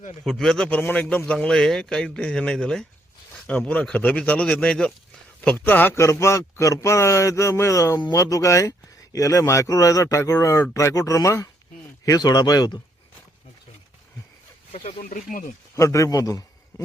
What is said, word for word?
फुटव्याचं प्रमाण एकदम चांगलं आहे, काही टेन्शन नाही त्याला. पुन्हा खतं बी चालूच येत नाही याच्यावर. फक्त हा करपा करपाचं महत्व काय आहे, याला मायक्रोरायझा ट्रायको ट्रायकोड्रामा हे सोडा पाहिजे होतं. ड्रीप मधून ड्रीप मधून